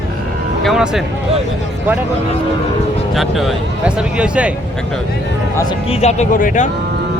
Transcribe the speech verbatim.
কেমন আছেন? কয়টা গরু? চারটা ভাই। বেচা বিক্রি হয়েছে? একটা। আচ্ছা, কি জাতের গরু এটা?